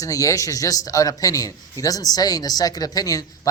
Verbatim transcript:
in the Yesh is just an opinion. He doesn't say in the second opinion,